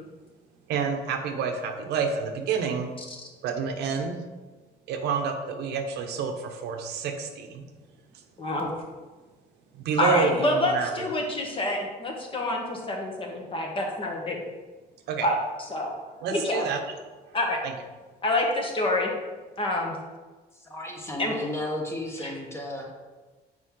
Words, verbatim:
and happy wife, happy life in the beginning, but in the end, it wound up that we actually sold for four sixty. Wow. Below. All right, well, let's do what you say. Let's go on for seven seventy-five. That's not a big. Okay. Uh, so let's do that. All right. Thank you. I like the story. Um, Stories and, and analogies and uh,